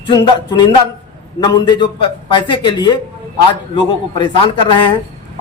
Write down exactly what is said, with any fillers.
चुनिंदा चुनिंदा नमुंदे जो पैसे के लिए आज लोगों को परेशान कर रहे हैं।